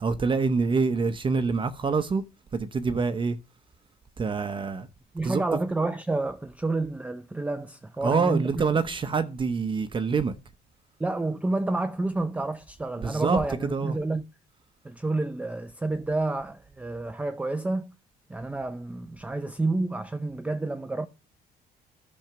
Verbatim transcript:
او تلاقي ان ايه القرشين اللي معاك خلصوا، فتبتدي بقى ايه ت- دي حاجة على تزق. فكرة وحشة في الشغل ال- الفريلانس، حوار ان اه، انت اللي انت مالكش حد يكلمك. لا، وطول ما انت معاك فلوس ما بتعرفش تشتغل. انا برضو بالظبط يعني كده، عايز اه. اقول لك الشغل ال- الثابت ده آه، حاجة كويسة. يعني انا مش عايز اسيبه، عشان بجد لما جربت